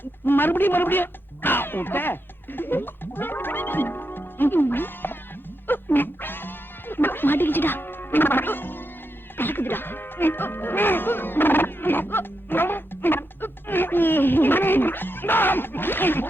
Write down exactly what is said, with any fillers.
மறுபடியும் மறுபடியும் மாட்டிக்கிச்சுடா. பறக்குதுடா.